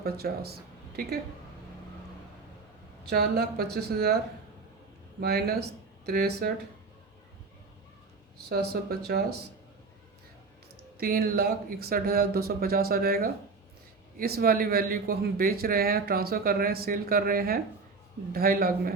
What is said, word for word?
पचास, ठीक है। चार लाख पच्चीस हज़ार माइनस तिरसठ सात सौ पचास, तीन लाख इकसठ हज़ार दो सौ पचास आ जाएगा। इस वाली वैल्यू को हम बेच रहे हैं, ट्रांसफ़र कर रहे हैं, सेल कर रहे हैं ढाई लाख में।